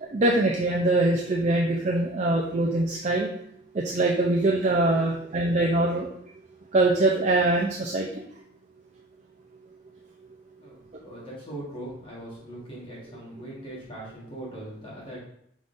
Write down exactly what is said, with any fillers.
Definitely, and the history behind different uh, clothing style. It's like a visual uh, and in our culture and society. Oh, uh, that's so true. I was looking at some vintage fashion photos the other